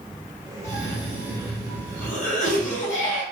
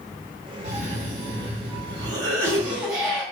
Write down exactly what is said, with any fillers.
(no speech)